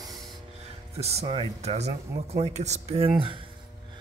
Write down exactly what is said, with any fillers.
This side doesn't look like it's been